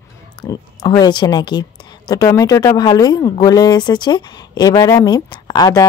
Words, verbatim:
হয়েছে নাকি। তো টমেটোটা ভালোই গলে এসেছে। এবার আমি আদা